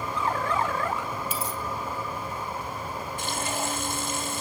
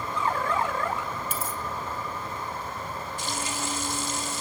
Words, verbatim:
(no speech)